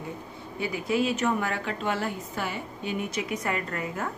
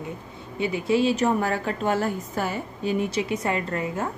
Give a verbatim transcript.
ये देखिए, ये जो हमारा कट वाला हिस्सा है ये नीचे की साइड रहेगा।